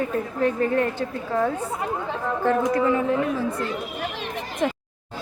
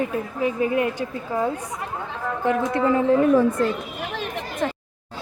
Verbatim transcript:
वेगवेगळे याचे पिकल्स, घरगुती बनवलेले लोणचे.